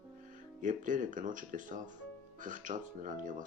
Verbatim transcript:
Երբ տերը կնոջը տեսավ, խղճաց նրան և